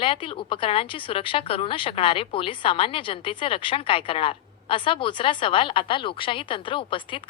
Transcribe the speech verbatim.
न्यायालयातील उपकरणांची सुरक्षा करू न शकणारे पोलीस सामान्य जनतेचे रक्षण काय करणार, असा बोचरा सवाल आता लोकशाही तंत्र उपस्थित